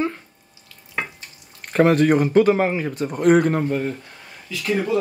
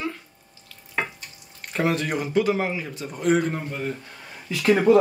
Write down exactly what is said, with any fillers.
Kann man natürlich auch in Butter machen. Ich habe jetzt einfach Öl genommen, weil ich keine Butter